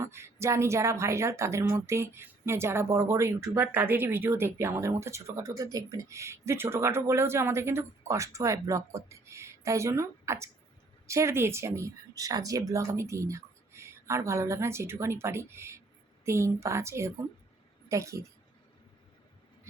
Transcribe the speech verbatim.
জানি যারা ভাইরাল তাদের মধ্যে যারা বড় বড় ইউটিউবার তাদেরই ভিডিও দেখবে, আমাদের মতো ছোটোখাটোতে দেখবে না। কিন্তু ছোটোখাটো বলেও যে আমাদের কিন্তু খুব কষ্ট হয় ব্লগ করতে, তাই জন্য আজ ছেড়ে দিয়েছি আমি, সাজিয়ে ব্লগ আমি দিই না, আর ভালো লাগে না, যেটুকানি পারি তিন পাঁচ এরকম দেখিয়ে দিই।